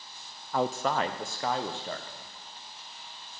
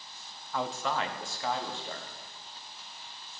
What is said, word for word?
Outside the sky was dark.